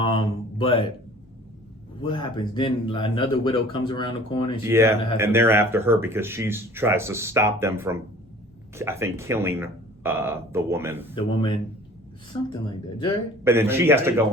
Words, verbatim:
Um, but what happens then? Like, another widow comes around the corner. And she yeah, and they're after her because she tries to stop them from, I think, killing uh, the woman. The woman, something like that, Jerry. But then right, she has right. to go